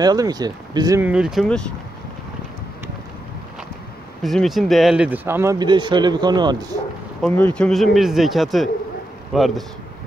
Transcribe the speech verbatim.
Anlayalım ki bizim mülkümüz bizim için değerlidir. Ama bir de şöyle bir konu vardır. O mülkümüzün bir zekatı vardır.